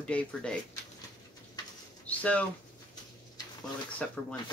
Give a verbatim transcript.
day for day. So, well, except for one thing.